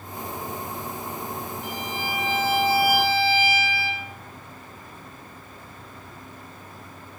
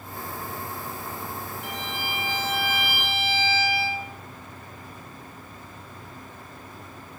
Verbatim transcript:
(no speech)